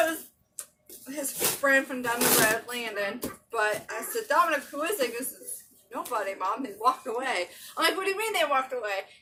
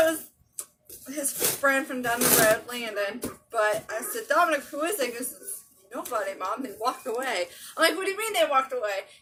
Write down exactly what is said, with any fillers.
was his friend from down the road, Landon. But I said, Dominic, who is it? He goes, nobody, Mom. They walked away. I'm like, what do you mean they walked away?